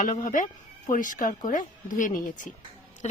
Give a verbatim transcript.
ভালোভাবে পরিষ্কার করে ধুয়ে নিয়েছি।